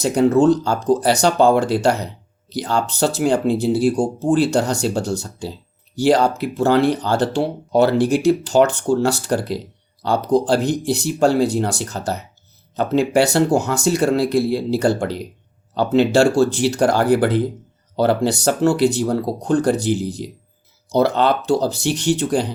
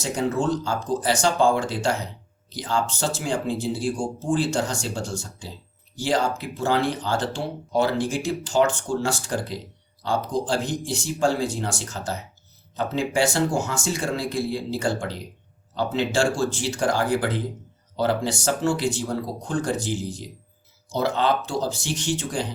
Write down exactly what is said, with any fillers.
Second rule आपको ऐसा power देता है कि आप सच में अपनी ज़िंदगी को पूरी तरह से बदल सकते हैं। ये आपकी पुरानी आदतों और निगेटिव थॉट्स को नष्ट करके आपको अभी इसी पल में जीना सिखाता है। अपने पैशन को हासिल करने के लिए निकल पड़िए, अपने डर को जीत कर आगे बढ़िए और अपने सपनों के जीवन को खुलकर जी लीजिए। और आप तो अब सीख ही चुके हैं